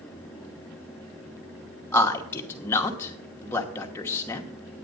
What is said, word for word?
I did not, Black Doctor snapped.